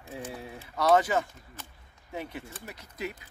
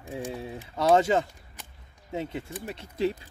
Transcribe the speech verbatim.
e, ağaca denk getirip mekitleyip